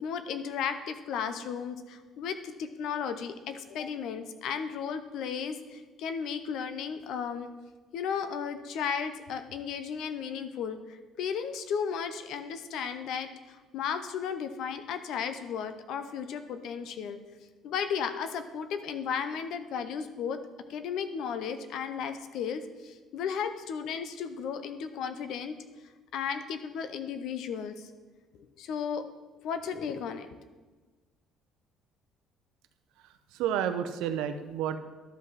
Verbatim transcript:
more interactive classrooms with technology experiments and role plays can make learning um, you know uh, child's uh, engaging and meaningful. Parents too much understand that marks do not define a child's worth or future potential, but yeah, a supportive environment that values both academic knowledge and life skills will help students to grow into confident and capable individuals. So, what's your take on it? So I would say like what